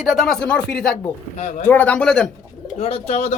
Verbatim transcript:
এটা দাম আজকে নর ফ্রি থাকবো। জোড়া দাম বলে দেন। জোড়া চাওয়া